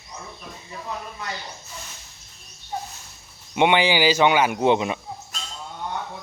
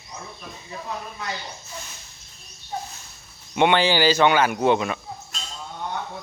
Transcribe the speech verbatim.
บ่ไม่ยังได้สองล้านกว่าพุ่นเนาะ